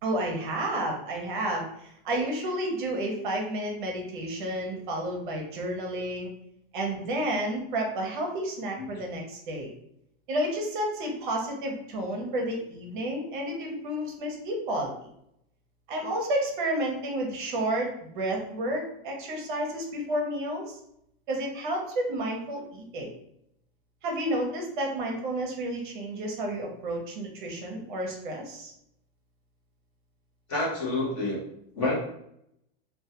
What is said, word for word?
Oh, I have. I have. I usually do a five minute meditation followed by journaling and then prep a healthy snack for the next day. You know, it just sets a positive tone for the evening and it improves my sleep quality. I'm also experimenting with short breath work exercises before meals because it helps with mindful eating. Have you noticed that mindfulness really changes how you approach nutrition or stress? Absolutely.